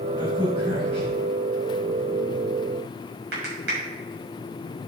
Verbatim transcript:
of good courage.